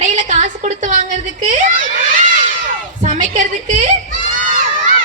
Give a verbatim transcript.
கையில காசு கொடுத்து வாங்குறதுக்கு, சமைக்கிறதுக்கு,